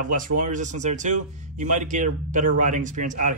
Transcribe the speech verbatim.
have less rolling resistance there too. You might get a better riding experience out of here.